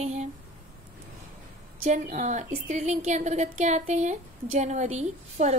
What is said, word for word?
हैं। जन स्त्रीलिंग के अंतर्गत क्या आते हैं? जनवरी, फरवरी,